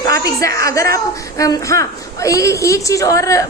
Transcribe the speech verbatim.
आप एग्जैक्ट अगर आप हाँ एक चीज और